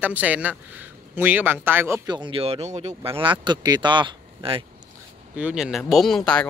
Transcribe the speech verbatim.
trăm sen á, nguyên cái bàn tay con úp cho con dừa đúng không cô chú, bạn lá cực kỳ to. Đây cô chú nhìn nè, bốn ngón tay con